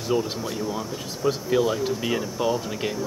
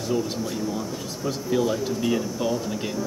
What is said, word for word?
Result isn't what you want. What does it feel like to be involved in a game?